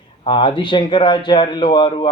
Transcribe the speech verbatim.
ఆదిశంకరాచార్యుల వారు